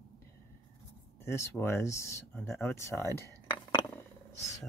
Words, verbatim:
This was on the outside. So